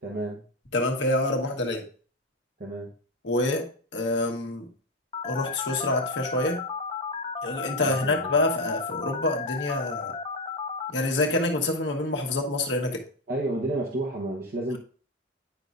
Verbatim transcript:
تمام. تمام، فهي اقرب واحده ليا. تمام. و آم، رحت سويسرا قعدت فيها شويه. انت هناك بقى في, في اوروبا الدنيا يعني زي كانك بتسافر ما بين محافظات مصر هنا كده. ايوه الدنيا مفتوحه، ما مش لازم